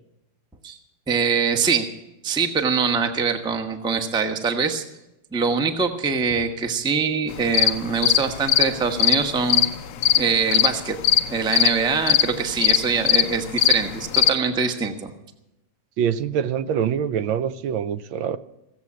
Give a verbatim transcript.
Eh, sí, sí, pero no nada que ver con, con estadios. Tal vez lo único que, que sí eh, me gusta bastante de Estados Unidos son eh, el básquet. Eh, la N B A, creo que sí, eso ya es, es diferente, es totalmente distinto. Sí, es interesante, lo único que no lo sigo mucho, la verdad.